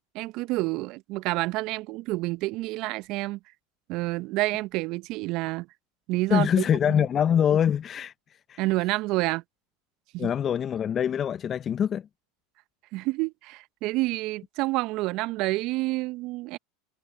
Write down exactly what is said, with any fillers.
Em cứ thử, cả bản thân em cũng thử bình tĩnh nghĩ lại xem. Ờ, đây em kể với chị là lý do đấy là Xảy ra nửa năm rồi. à, nửa năm rồi à? Nửa năm rồi nhưng mà gần đây mới là gọi chia tay chính thức ấy. Thế thì trong vòng nửa năm đấy